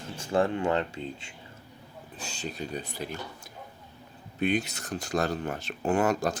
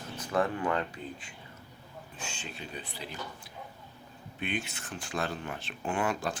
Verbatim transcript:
Sıkıntıların var büyük. Şu şekilde göstereyim. Büyük sıkıntıların var. Onu atlatın.